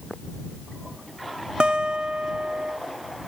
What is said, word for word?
(no speech)